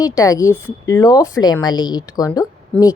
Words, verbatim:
ನೀಟಾಗಿ ಲೋ ಫ್ಲೇಮಲ್ಲಿ ಇಟ್ಕೊಂಡು ಮಿಕ್ಸ್